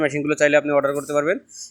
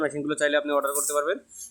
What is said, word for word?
মেশিনগুলো চাইলে আপনি অর্ডার করতে পারবেন।